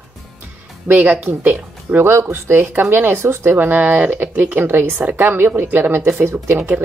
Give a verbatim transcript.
Vega Quintero. Luego de que ustedes cambian eso, ustedes van a dar clic en revisar cambio, porque claramente Facebook tiene que